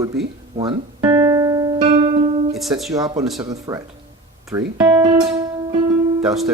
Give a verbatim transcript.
would be one. It sets you up on the seventh fret. Three. Downstairs.